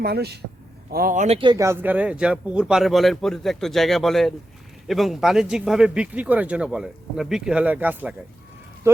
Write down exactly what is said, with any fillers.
মানুষ অনেকে গাছ গাড়ে, যা পুকুর পাড়ে বলেন, পরিত্যক্ত জায়গা বলেন, এবং বাণিজ্যিকভাবে বিক্রি করার জন্য বলেন, বিক্রি হলে গাছ লাগায়।